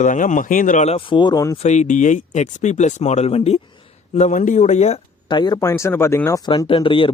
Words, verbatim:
தாங்க மஹேந்திரால four one five DI XP plus model வண்டி. இந்த வண்டியுடைய டயர் பாயிண்ட்ஸ்னு பார்த்தீங்கன்னா ஃப்ரண்ட் அண்ட் ரியர்